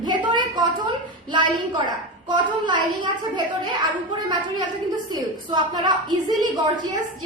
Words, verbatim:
ভেতরে cotton lining করা, cotton lining আছে ভেতরে, আর উপরে ম্যাটেরিয়ালটা কিন্তু সিল্ক। সো আপনারা ইজিলি গর্জিয়াস